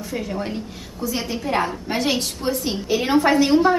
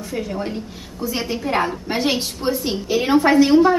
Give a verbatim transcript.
O feijão, ele cozinha temperado. Mas, gente, tipo assim, ele não faz nenhum barulho.